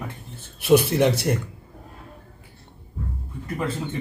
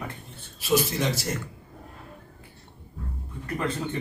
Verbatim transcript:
পাঠিয়ে দিয়েছে। স্বস্তি লাগছে? Fifty percent